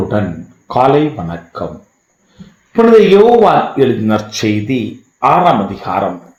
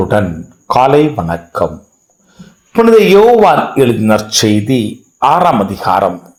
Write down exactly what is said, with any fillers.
உடன் காலை வணக்கம். புனித யோவான் எழுதின செய்தி ஆறாம் அதிகாரம்